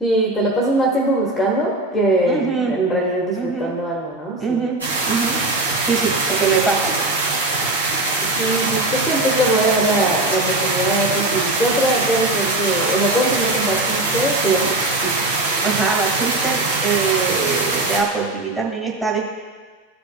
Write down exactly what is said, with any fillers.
Sí, te lo pasas más tiempo buscando que Ujú, en realidad ujú, disfrutando algo, ¿no? ujú, Sí. ujú. Sí, sí, lo que me pasa. Sí, yo siempre le voy a dar la, la oportunidad a eso. Y ¿qué otra puede ser que, o me puedes decir que Batiste te llama? Ajá, Bad Sisters, eh, de Apple T V también está